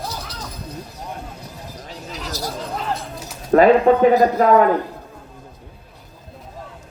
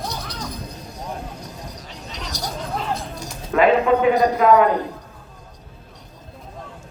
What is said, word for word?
Line పూర్తిగా touch కావాలి.